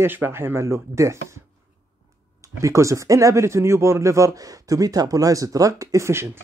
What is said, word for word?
ايش راح يعمل له؟ death because of inability to newborn liver to metabolize drug efficiently.